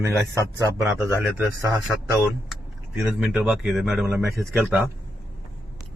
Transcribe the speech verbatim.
निघाय सातचा पण आता झाले तर सहा सत्तावन्न तीनच मिनिटं बाकी आहे. मॅडमला मेसेज केलता